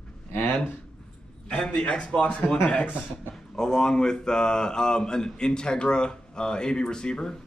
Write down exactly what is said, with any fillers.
And? And the Xbox One X, along with uh, um, an Integra uh, A V receiver.